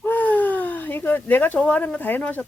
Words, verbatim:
와, 이거 내가 좋아하는 거 다 해놓으셨다.